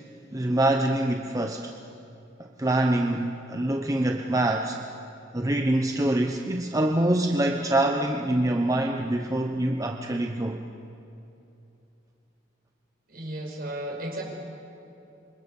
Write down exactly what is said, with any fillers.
imagining it first, planning, looking at maps, reading stories. It's almost like traveling in your mind before you actually go. Yes, uh, exactly.